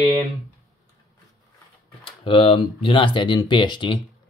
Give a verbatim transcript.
uh, din astea din pești.